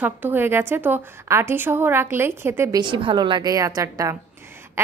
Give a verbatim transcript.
শক্ত হয়ে গেছে, তো আটি সহ রাখলেই খেতে বেশি ভালো লাগে এই আচারটা।